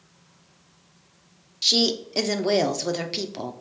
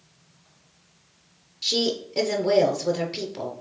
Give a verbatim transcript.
She is in Wales with her people.